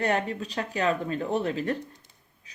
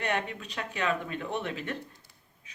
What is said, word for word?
veya bir bıçak yardımıyla olabilir.